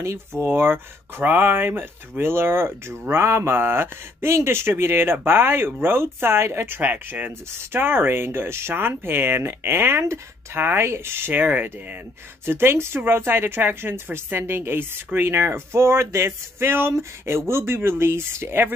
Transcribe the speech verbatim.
twenty-four crime thriller drama being distributed by Roadside Attractions, starring Sean Penn and Tye Sheridan. So thanks to Roadside Attractions for sending a screener for this film. It will be released every